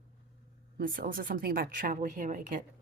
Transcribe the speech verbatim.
There's also something about travel here I get